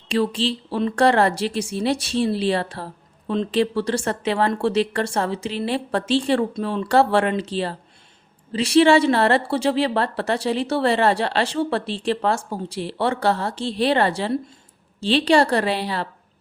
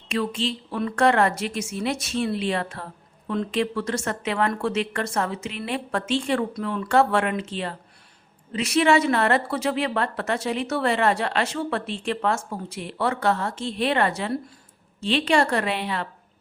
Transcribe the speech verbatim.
क्योंकि उनका राज्य किसी ने छीन लिया था। उनके पुत्र सत्यवान को देखकर सावित्री ने पति के रूप में उनका वरण किया। ऋषिराज नारद को जब यह बात पता चली तो वह राजा अश्वपति के पास पहुँचे और कहा कि हे राजन, ये क्या कर रहे हैं आप?